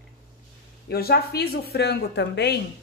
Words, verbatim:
Eu já fiz o frango também